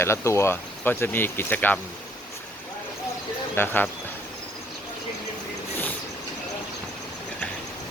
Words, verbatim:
แต่ละตัวก็จะมีกิจกรรมนะครับ